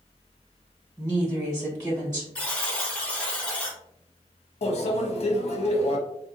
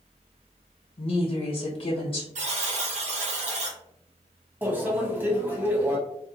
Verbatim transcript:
Neither is it given to... Oh, someone did clean it.